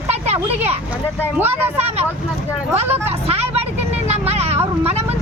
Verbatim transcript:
ಹುಡುಗಿ ಸಾಯ್ ಬಡಿತೀನಿ ನಮ್ಮ ಅವ್ರ ಮನೆ ಮುಂದೆ